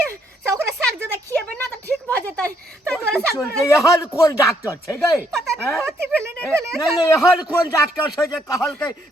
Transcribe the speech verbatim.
सब ओकरा साग ज्यादा खिएबे ना त ठीक भ जेतै त तोरा साग के यहल कोन डॉक्टर छै गै पता नहीं होती भेले नहीं भेले नहीं नहीं यहल कोन डॉक्टर छै जे कहल के